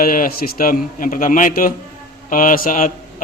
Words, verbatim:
Sistem yang pertama itu uh, saat